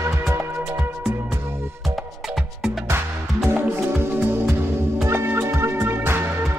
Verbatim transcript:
(no speech)